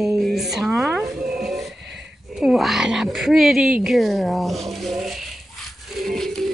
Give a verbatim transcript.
Huh? What a pretty girl.